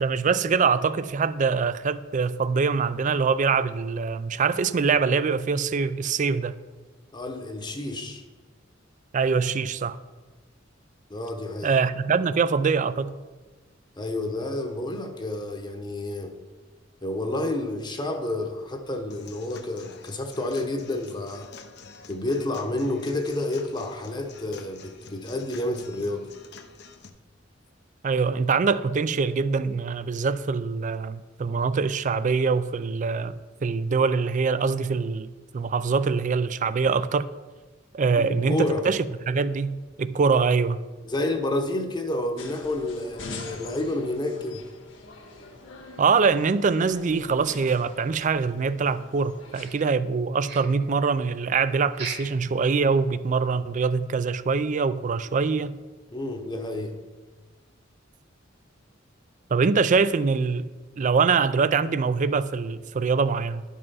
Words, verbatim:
ده مش بس كده، اعتقد في حد خد فضية من عندنا اللي هو بيلعب ال- مش عارف اسم اللعبة اللي هي بيبقى فيها السيف السيف ده. اه ال- الشيش. ايوه الشيش صح. اه دي آه، حقيقة. احنا خدنا فيها فضية اعتقد. ايوه ده بقول لك آه، يعني والله الشعب حتى ان هو ك- كثافته عاليه جدا، ف بيطلع منه كده كده هيطلع حالات آه، بت- بتأدي جامد في الرياضه. ايوه انت عندك بوتنشال جدا، آه، بالذات في ال- في المناطق الشعبيه وفي ال- في الدول اللي هي قصدي في ال- في المحافظات اللي هي الشعبيه اكتر. آه، ان انت الكوره تكتشف الحاجات دي. الكرة ايوه. زي البرازيل كده، وبينقوا ال- اللعيبه من هناك كده. اه لان انت الناس دي خلاص هي ما بتعملش حاجه غير ان هي بتلعب كوره، فاكيد هيبقوا اشطر مية مره من اللي قاعد بيلعب بلاي ستيشن شويه وبيتمرن رياضه كذا شويه وكوره شويه. امم دي حقيقه. طب انت شايف ان ال... لو انا دلوقتي عندي موهبه في ال... في رياضه معينه،